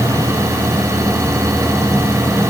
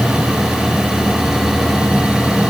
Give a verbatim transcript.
(no speech)